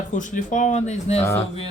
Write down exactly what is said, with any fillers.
Шліфований, знизу він